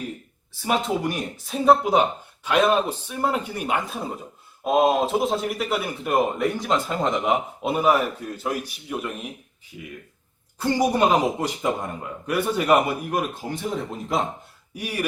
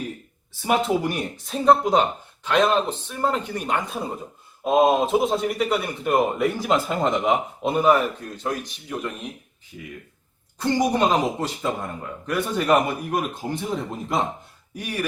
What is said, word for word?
이 스마트 오븐이 생각보다 다양하고 쓸만한 기능이 많다는 거죠. 어, 저도 사실 이때까지는 그저 레인지만 사용하다가 어느 날 그 저희 집 요정이 국고구마가 먹고 싶다고 하는 거예요. 그래서 제가 한번 이거를 검색을 해보니까 이